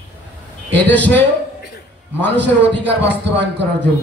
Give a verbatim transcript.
এদেশে মানুষের অধিকার বাস্তবায়ন করার জন্য